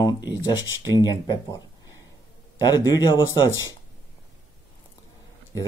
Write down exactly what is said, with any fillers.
is just string and paper. यार दुईटी अवस्था अच्छी